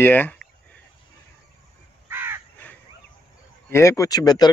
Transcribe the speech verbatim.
ये ये कुछ बेहतर